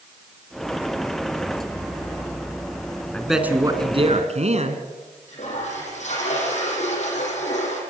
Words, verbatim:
I bet you what you did I can.